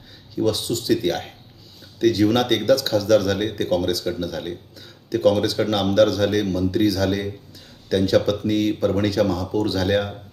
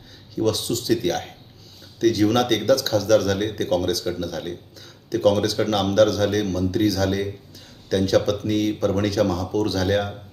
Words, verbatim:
ही वस्तुस्थिती आहे. ते जीवनात एकदाच खासदार झाले, ते काँग्रेसकडनं झाले. ते काँग्रेसकडनं आमदार झाले, मंत्री झाले. त्यांच्या पत्नी परभणीच्या महापौर झाल्या.